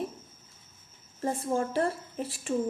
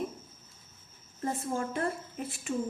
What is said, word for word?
plus water H two O.